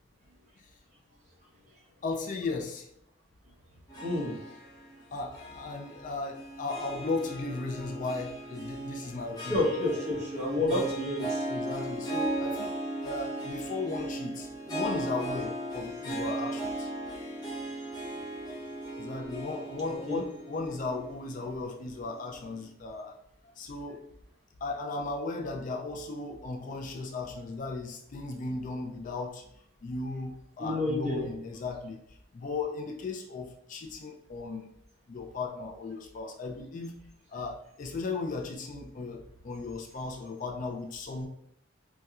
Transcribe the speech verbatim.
I'll say yes. Hmm. Uh, and uh, I, I would love to give reasons why this is my Sure, opinion. sure, sure, sure. I would love to hear it. Exactly. So I think uh, before one cheats, one is aware of his or her actions. Exactly. One, one, one, Okay. one is aw- always aware of his or her actions. Uh, so, I, and I'm aware that there are also unconscious actions. That is things being done without you You uh, knowing knowing them. exactly. But in the case of cheating on your partner or your spouse, I believe, uh, especially when you are cheating on your on your spouse or your partner with some